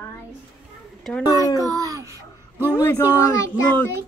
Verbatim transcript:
Guys. Oh my gosh. Oh my god, look.